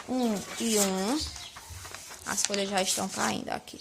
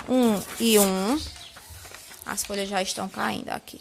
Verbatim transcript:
um e um. As folhas já estão caindo aqui.